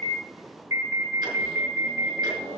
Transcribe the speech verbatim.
(no speech)